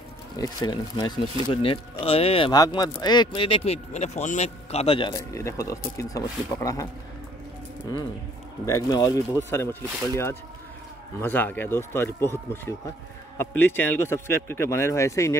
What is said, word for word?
एक सेकंड, मैं इस मछली को नेट, अरे भाग मत, एक मिनट एक मिनट, मेरे फ़ोन में काटा जा रहा है। ये देखो दोस्तों किन सा मछली पकड़ा है। बैग में और भी बहुत सारे मछली पकड़ लिया आज, मज़ा आ गया दोस्तों, आज बहुत मछली हुआ। अब प्लीज़ चैनल को सब्सक्राइब करके बने रहो ऐसे ही।